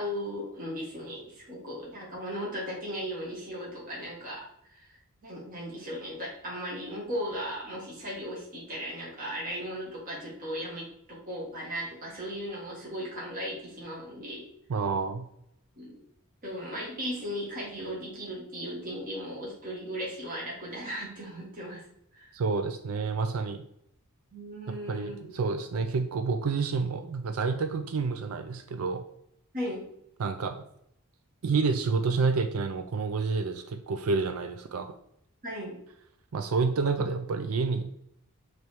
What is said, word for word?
うんですね。すごく、なんか物音立てないようにしようとか、なんか、なん、なんでしょうね。があんまり向こうがもし作業していたら、なんか洗い物とかちょっとやめとこうかなとか、そういうのもすごい考えてしまうんで、ああ、うんでもマイペースに家事をできるっていう点でも、一人暮らしは楽だなって思ってます。そうですね。まさに、うやっぱりーん。そうですね。結構僕自身も、なんか在宅勤務じゃないですけど、はい。なんか、家で仕事しなきゃいけないのもこのご時世です結構増えるじゃないですか。はい。まあそういった中でやっぱり家に